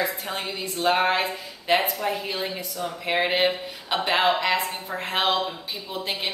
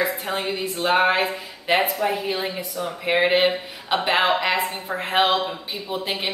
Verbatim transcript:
telling you these lies. That's why healing is so imperative, about asking for help and people thinking